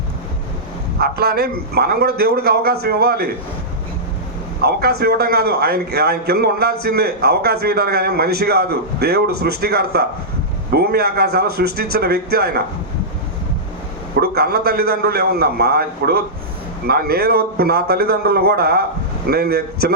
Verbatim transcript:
అట్లానే మనం కూడా దేవుడికి అవకాశం ఇవ్వాలి. అవకాశం ఇవ్వడం కాదు, ఆయనకి ఆయన కింద ఉండాల్సిందే. అవకాశం ఇవ్వడానికి ఆయన మనిషి కాదు, దేవుడు సృష్టికర్త, భూమి ఆకాశాలను సృష్టించిన వ్యక్తి ఆయన. ఇప్పుడు కన్న తల్లిదండ్రులు ఏముందమ్మా, ఇప్పుడు నా నేను నా తల్లిదండ్రులను కూడా నేను చిన్న